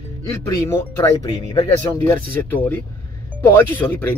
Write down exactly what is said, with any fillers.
il primo tra i primi, perché sono diversi settori. Poi ci sono i premi